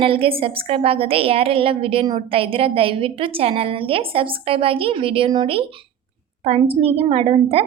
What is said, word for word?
ಚಾನಲ್ಗೆ ಸಬ್ಸ್ಕ್ರೈಬ್ ಆಗದೆ ಯಾರೆಲ್ಲ ವಿಡಿಯೋ ನೋಡ್ತಾ ಇದ್ದೀರಾ ದಯವಿಟ್ಟು ಚಾನಲ್ಗೆ ಸಬ್ಸ್ಕ್ರೈಬ್ ಆಗಿ ವಿಡಿಯೋ ನೋಡಿ. ಪಂಚಮಿಗೆ ಮಾಡುವಂಥ